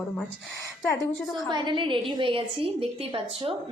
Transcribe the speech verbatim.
বড় মাছ। তো এত কিছু তো ফাইনালি রেডি হয়ে গেছি, দেখতেই পাচ্ছ।